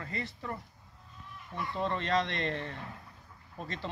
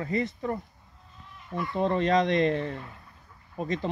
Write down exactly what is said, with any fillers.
Registro, un toro ya de un poquito